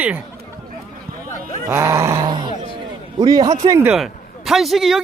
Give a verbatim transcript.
아, 우리 학생들 탄식이 여기